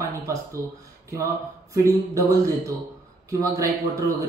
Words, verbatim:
पाणी पाजतो किंवा feeding double देतो किंवा ग्राईप वॉटर वगैरे